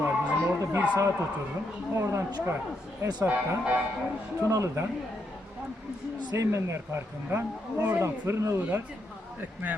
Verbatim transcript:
Bizim orada bir saat oturdum. Oradan çıkar Esat'tan, Tunalı'dan, Seymenler Parkı'ndan, oradan fırına uğrar. Ekmeğe